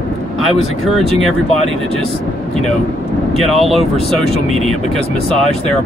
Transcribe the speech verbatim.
I was encouraging everybody to just, you know, get all over social media, because massage therapy